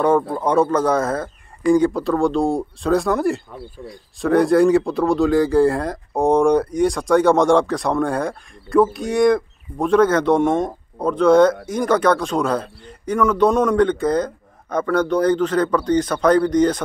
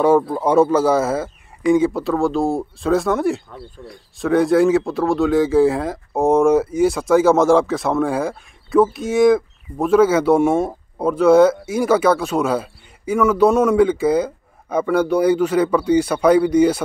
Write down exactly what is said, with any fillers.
आरोप आरोप लगाया है। इनके पुत्रवधू सुरेश नाम है जी, हाँ सुरेश सुरेश जी इनके पुत्रवधू ले गए हैं और ये सच्चाई का मंजर आपके सामने है, क्योंकि ये बुजुर्ग हैं दोनों और जो है इनका क्या कसूर है। इन्होंने दोनों ने मिल के अपने दो एक दूसरे के प्रति सफाई भी दी है,